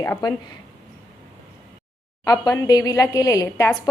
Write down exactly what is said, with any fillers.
आपण आपण देवीला केलेले त्याच